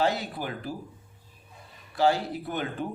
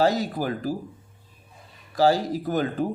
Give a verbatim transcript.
काई equal to काई equal to